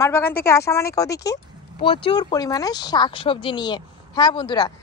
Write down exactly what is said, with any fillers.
আমার বাগান থেকে আসা মানে ওদিকে প্রচুর পরিমাণে শাকসবজি নিয়ে। হ্যাঁ বন্ধুরা,